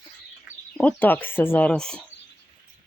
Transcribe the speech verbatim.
Отак все зараз.